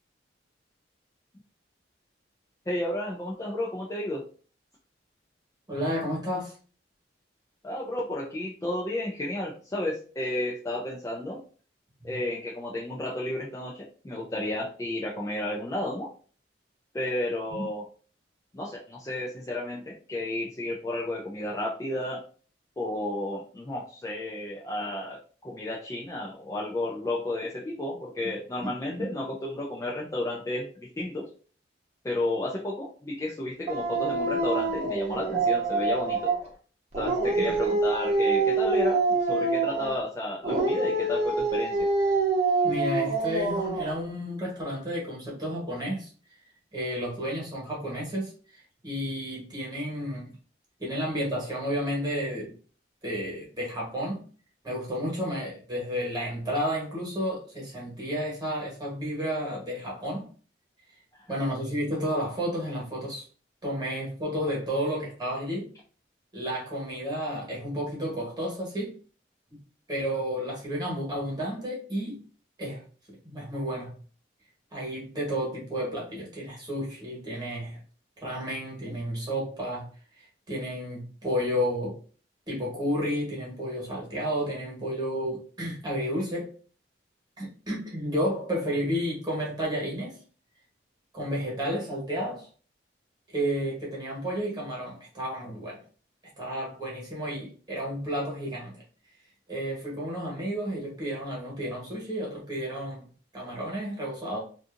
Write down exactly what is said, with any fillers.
Hey Abraham, ¿cómo estás, bro? ¿Cómo te ha ido? Hola, ¿cómo estás? Ah, bro, por aquí todo bien, genial. Sabes, Eh, estaba pensando eh, que como tengo un rato libre esta noche, me gustaría ir a comer a algún lado, ¿no? Pero no sé, no sé sinceramente qué ir, seguir por algo de comida rápida o no sé, a comida china o algo loco de ese tipo, porque normalmente no acostumbro a comer en restaurantes distintos. Pero hace poco vi que subiste como fotos en un restaurante y me llamó la atención, se veía bonito. ¿Sabes? Te quería preguntar qué, qué tal era, sobre qué trataba, o sea, la comida y qué tal fue tu experiencia. Mira, este es un- era un restaurante de concepto japonés. Eh, los dueños son japoneses y tienen, tienen la ambientación obviamente de, de- de Japón. Me gustó mucho, me- desde la entrada incluso se sentía esa, esa vibra de Japón. Bueno, no sé si viste todas las fotos. En las fotos tomé fotos de todo lo que estaba allí. La comida es un poquito costosa, sí, pero la sirven abu- abundante y es, es muy bueno. Hay de todo tipo de platillos. Tienes sushi, tienes ramen, tienen sopa, tienen pollo tipo curry, tienen pollo salteado, tienen pollo agridulce. Yo preferí comer tallarines con vegetales salteados eh, que tenían pollo y camarón. Estaba muy bueno. Estaba buenísimo y era un plato gigante. Eh, fui con unos amigos, ellos pidieron, algunos pidieron sushi, otros pidieron camarones rebozados.